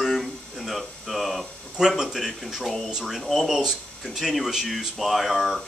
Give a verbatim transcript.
room and the, the equipment that it controls are in almost continuous use by our